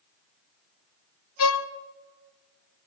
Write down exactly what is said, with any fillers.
(no speech)